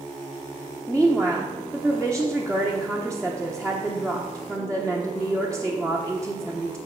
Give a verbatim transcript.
Meanwhile, the provisions regarding contraceptives had been dropped from the amended New York State Law of eighteen seventy-two.